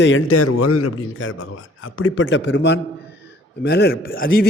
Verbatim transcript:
Entire world அப்படின்னுக்கார் பகவான். அப்படிப்பட்ட பெருமான் மேலே அதீத